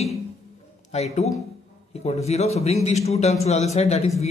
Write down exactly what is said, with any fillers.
I two equal to zero. So bring these two terms to the other side, that is V